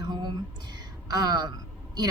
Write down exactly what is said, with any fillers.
home. Um, you